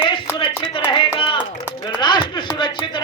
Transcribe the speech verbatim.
देश सुरक्षित रहेगा, राष्ट्र सुरक्षित